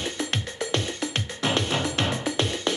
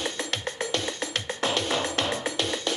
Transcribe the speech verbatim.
(no speech)